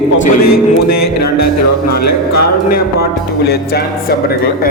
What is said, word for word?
ഒമ്പത് മൂന്ന് രണ്ടായിരത്തി ഇരുപത്തിനാലിലെ കാരുണ്യ പാർട്ട് ടൂവിലെ ചാൻസ് നമ്പറുകൾ